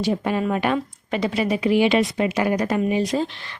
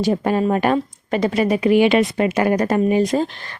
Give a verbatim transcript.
చెప్పాను అనమాట. పెద్ద పెద్ద క్రియేటర్స్ పెడతారు కదా థంబ్నెయిల్స్,